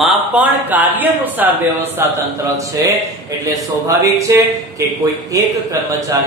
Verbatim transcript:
માં પણ કાર્યાનુસાર વ્યવસ્થા તંત્ર છે એટલે સ્વાભાવિક છે કે કોઈ એક કર્મચારી